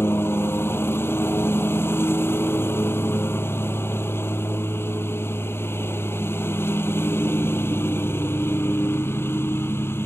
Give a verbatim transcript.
(no speech)